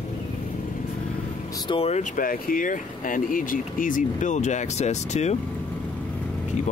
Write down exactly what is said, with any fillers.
Storage back here, and easy, easy bilge access too.